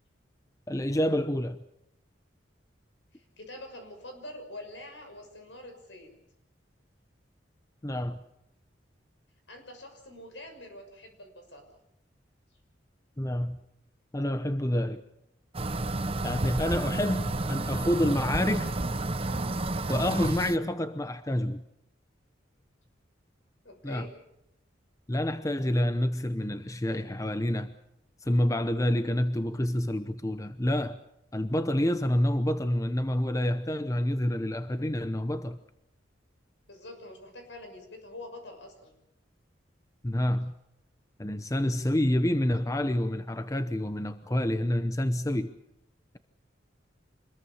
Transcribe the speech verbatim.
الإجابة الأولى. كتابك المفضل ولاعة وصنارة صيد. نعم. أنت شخص مغامر وتحب البساطة. نعم، أنا أحب ذلك. يعني أنا أحب أن أخوض المعارك وأخذ معي فقط ما أحتاجه. أوكي. نعم، لا نحتاج إلى أن نكثر من الأشياء حوالينا ثم بعد ذلك نكتب قصص البطولة. لا، البطل يظهر أنه بطل وإنما هو لا يحتاج أن يظهر للآخرين أنه بطل. بالظبط، مش محتاج فعلا يثبتها، هو بطل أصلا. نعم، الإنسان السوي يبين من أفعاله ومن حركاته ومن أقواله أنه إنسان سوي.